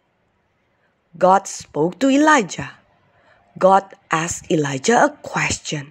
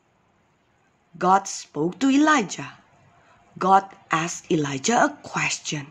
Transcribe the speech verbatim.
God spoke to Elijah. God asked Elijah a question.